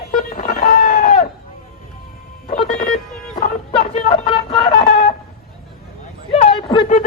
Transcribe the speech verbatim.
যদি সন্ত্রাসীরা মনে করে এই পৃথিবীতে